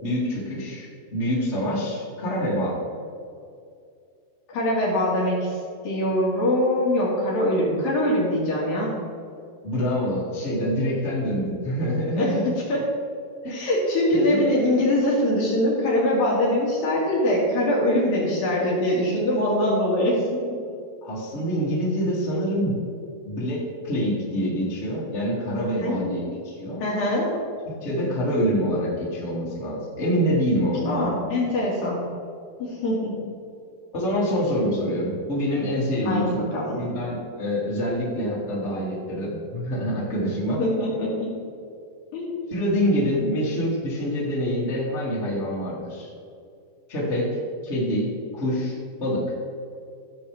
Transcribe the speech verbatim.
Büyük çöküş, büyük savaş, kara veba. Kara veba demek istiyorum. Yok, kara ölüm. Kara ölüm diyeceğim ya. Bravo. Şeyden direkten döndün. Evet. Çünkü ne bileyim İngilizcesini düşündüm. Kara veba dememişlerdir de kara ölüm demişlerdir diye düşündüm ondan dolayı. Aslında İngilizce'de sanırım Black Plague diye geçiyor. Yani kara veba diye geçiyor. Hı hı. Türkçe'de kara ölüm olarak geçiyor olması lazım. Emin de değilim o konuda. Aa, enteresan. O zaman son sorumu soruyorum. Bu benim en sevdiğim Haydi soru. bakalım. Bunu ben e, özellikle hatta dahil ettirdim arkadaşıma. Schrödinger'in meşhur düşünce deneyinde hangi hayvan vardır? Köpek, kedi, kuş, balık.